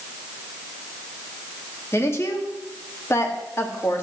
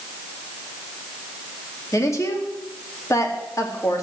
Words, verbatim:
Didn't you? But of course